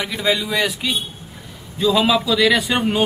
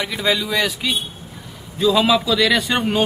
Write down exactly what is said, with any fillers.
market value है इसकी, जो हम आपको दे रहे हैं सिर्फ नौ